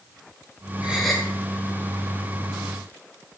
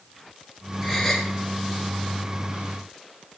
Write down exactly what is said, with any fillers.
(no speech)